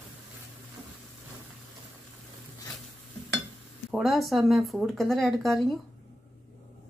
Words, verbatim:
थोड़ा सा मैं फूड कलर ऐड कर रही हूँ।